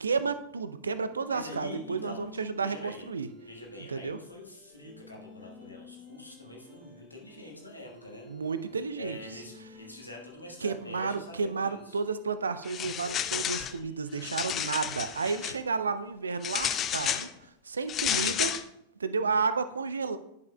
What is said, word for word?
queima tudo, quebra todas as casas, depois nós vamos te ajudar a reconstruir. Veja bem, entendeu? Aí foi o Ciro que acabou com Napoleão. Os russos também foram muito inteligentes na época, né? Muito inteligentes. É, eles, eles fizeram tudo uma Queimaram, queimaram todas as plantações, levaram todas as comidas, deixaram nada. Aí eles chegaram lá no inverno, lá, cara, sem comida, entendeu? A água congelou.